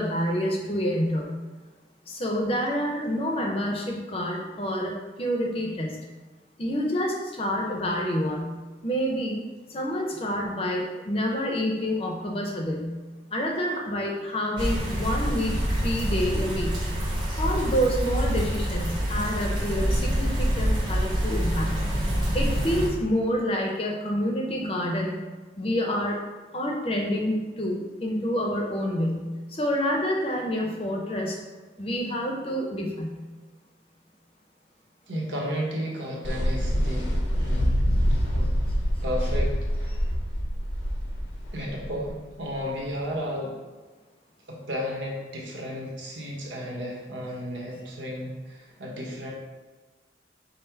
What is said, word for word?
barriers to enter. So there are no membership card or purity test. You just start where you are. Maybe someone start by never eating octopus again, another by having one week free day a week. All those small decisions add up to a significant collective impact. It feels more like a community garden we are all tending to into our own way. So rather than a fortress, we have to define. A community garden is the mm, perfect metaphor. Uh, we are all a planet, different seeds, and uh, nurturing a different